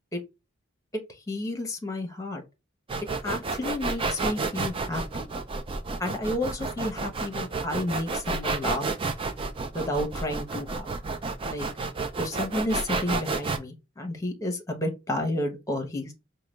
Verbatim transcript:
It it heals my heart. It actually makes me feel happy. And I also feel happy when I make someone laugh without trying too hard. Like if someone is sitting behind me and he is a bit tired or he's